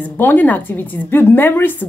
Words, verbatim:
bonding activities, build memories together.